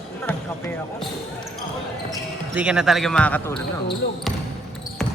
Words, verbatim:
Nagkape ako. Hindi ka na talaga makakatulog, no? Tulog.